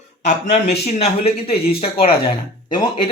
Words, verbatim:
আপনার মেশিন না হলে কিন্তু এই জিনিসটা করা যায় না। এবং এটা